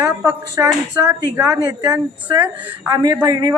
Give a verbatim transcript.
या पक्षांच्या तिघा नेत्यांचे आम्ही बहिणी